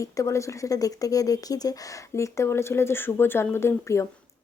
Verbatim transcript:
লিখতে বলেছিল সেটা দেখতে গিয়ে দেখি যে লিখতে বলেছিল যে শুভ জন্মদিন প্রিয়।